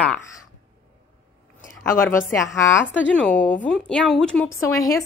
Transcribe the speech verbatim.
Agora, você arrasta de novo. E a última opção é